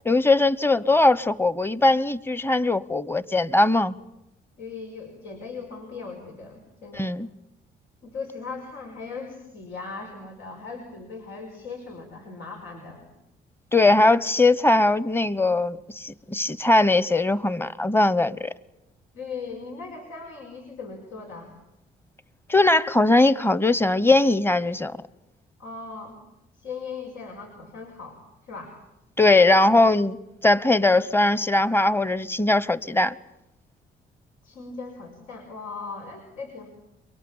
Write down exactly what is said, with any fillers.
留学生基本都要吃火锅，一般一聚餐就是火锅，简单嘛。对，又简单又方便，我觉得真的。嗯，你做其他菜还要洗呀、什么的，还要准备，还要切什么的，很麻烦的。对，还要切菜，还要那个洗洗菜那些，就很麻烦感觉。对你那个三文鱼是怎么做的？就拿烤箱一烤就行了，腌一下就行了。哦，先腌一下，然后烤箱烤，是吧？对，然后你再配点儿蒜蓉西兰花或者是青椒炒鸡蛋。青椒炒鸡蛋，哇，那那挺